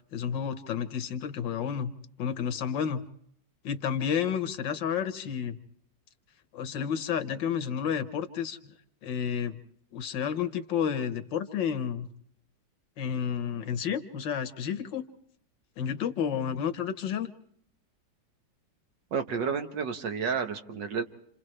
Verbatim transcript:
Es un juego totalmente distinto al que juega uno, uno que no es tan bueno. Y también me gustaría saber si a usted le gusta, ya que me mencionó lo de deportes, eh, ¿usted algún tipo de deporte en, en, en sí, o sea, específico, en YouTube o en alguna otra red social? Bueno, primeramente me gustaría responderle